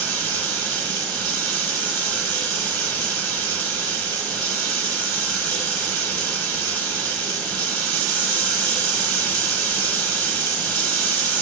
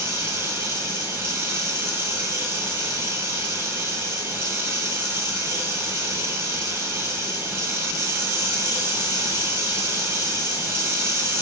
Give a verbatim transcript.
(no speech)